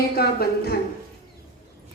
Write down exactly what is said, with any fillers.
का बंधन।